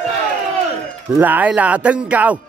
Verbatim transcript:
Lại là Tân Cao.